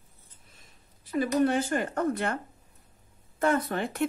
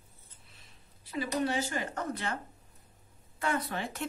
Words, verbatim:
Şimdi bunları şöyle alacağım. Daha sonra tepsi